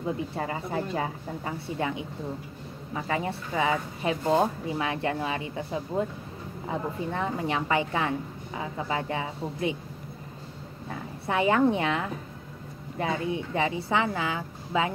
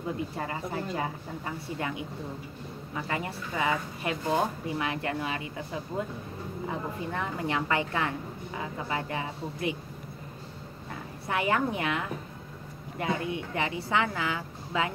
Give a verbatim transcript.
berbicara saja tentang sidang itu. Makanya setelah heboh lima Januari tersebut, uh, Bu Vina menyampaikan uh, kepada publik. Nah, sayangnya dari dari sana banyak